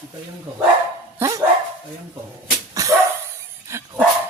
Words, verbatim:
Ito yung ko. Ha? Ito yung ko.